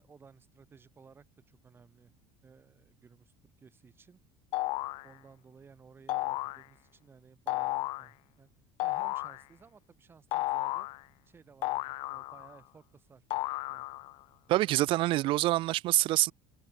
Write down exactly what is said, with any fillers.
O da hani stratejik olarak da çok önemli e, günümüz Türkiye'si için. Ondan dolayı yani orayı alabildiğimiz için hani bayağı yani hem şanslıyız ama tabii şanstan ziyade şey de var yani, bayağı efor da sarf. Tabii ki zaten hani Lozan Anlaşması sırasında